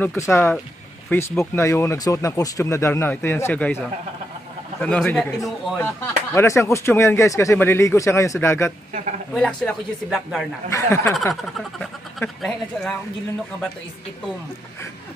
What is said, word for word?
Nanood ko sa Facebook na yung nagsuot ng costume na Darna. Ito yan siya guys. Oh. Panoorin niyo guys. Wala siyang costume yan guys kasi maliligo siya ngayon sa dagat. Well actually ako dyan si Black Darna. Lahat na dyan akong ginunok ng bato is itom.